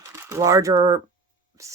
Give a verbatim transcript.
larger